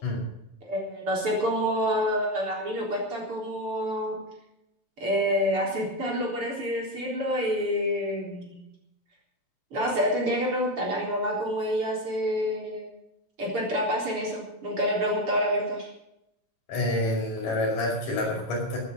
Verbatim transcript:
Mm. Eh, no sé cómo, a mí me cuesta cómo eh, aceptarlo, por así decirlo, y no sé, tendría que preguntarle a mi mamá cómo ella se encuentra paz en eso. Nunca le he preguntado la verdad. Eh, la verdad es que la respuesta